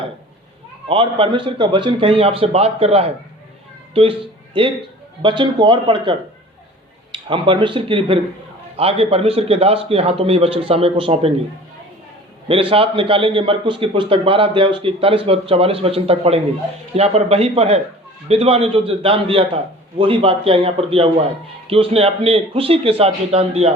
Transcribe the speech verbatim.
है और परमेश्वर का वचन कहीं आपसे बात कर रहा है, तो इस एक वचन को और पढ़कर हम परमेश्वर के लिए फिर आगे परमेश्वर के दास के हाथों में ये वचन समय को सौंपेंगे। मेरे साथ निकालेंगे मरकुस की पुस्तक बारह अध्याय उसके इकतालीस व चवालीस वचन तक पढ़ेंगे। यहाँ पर वही पर है, विधवा ने जो दान दिया था वही वाक्य यहाँ पर दिया हुआ है कि उसने अपने खुशी के साथ जो दान दिया